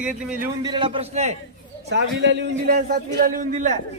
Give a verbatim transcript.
घेतली मी लिहून दिलेला प्रश्न आहे. सहावीला लिहून दिलाय, सातवीला लिहून दिलाय.